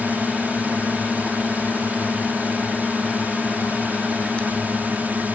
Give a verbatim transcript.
(no speech)